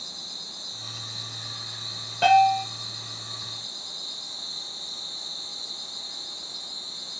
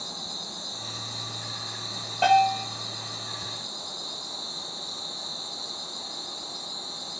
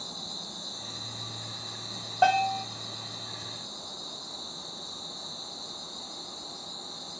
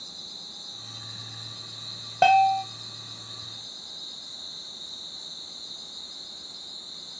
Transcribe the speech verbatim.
(no speech)